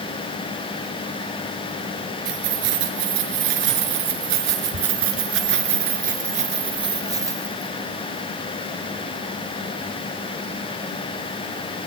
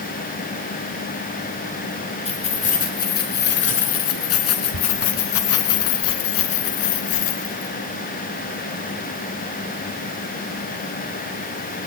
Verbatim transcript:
(no speech)